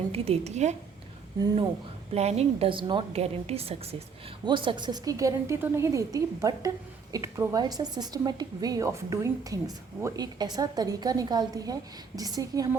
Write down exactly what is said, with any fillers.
Guarantee देती है? No, planning does not guarantee success. वो सक्सेस की गारंटी तो नहीं देती, but it provides a systematic way of doing things. वो एक ऐसा तरीका निकालती है जिससे कि हम